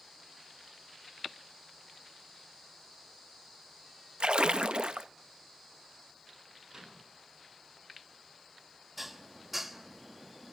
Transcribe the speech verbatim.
(no speech)